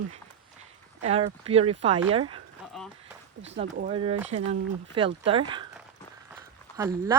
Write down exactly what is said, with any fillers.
air purifier. Oo. Tapos nag-order siya ng filter. Hala,